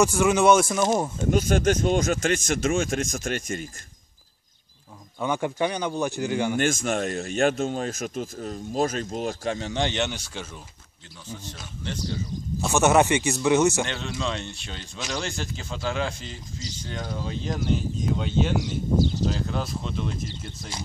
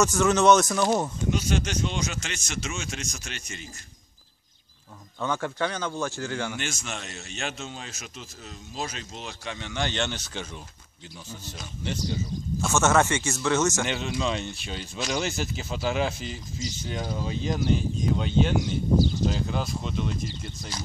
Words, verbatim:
Це зруйнували синагогу? Ну це десь було вже тридцять другий тридцять третій рік. А вона кам'яна була чи дерев'яна? Не знаю. Я думаю, що тут може й була кам'яна, я не скажу відносно угу. цього. Не скажу. А фотографії якісь збереглися? Немає нічого. Збереглися тільки фотографії післявоєнні і воєнні, то якраз входили тільки цей